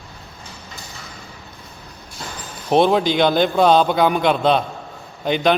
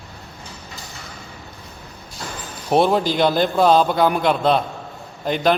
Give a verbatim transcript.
ਹੋਰ ਵੱਡੀ ਗੱਲ ਇਹ ਭਰਾ ਆਪ ਕੰਮ ਕਰਦਾ, ਐਦਾਂ